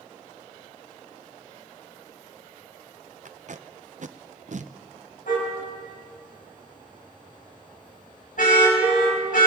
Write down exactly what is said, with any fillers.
(no speech)